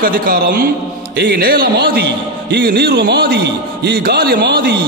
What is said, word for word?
అధికారం ఈ నేల మాది, ఈ నీరు మాది, ఈ గాలి మాది.